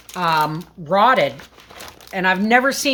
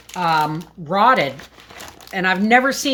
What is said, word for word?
um, rotted, and I've never seen